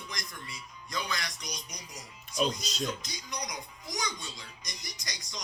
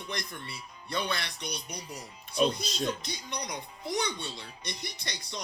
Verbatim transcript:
away from me, your ass goes boom boom. So oh, he's shit. getting on a four-wheeler, and he takes off.